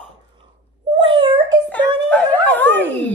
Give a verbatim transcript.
Where is Bunny hiding?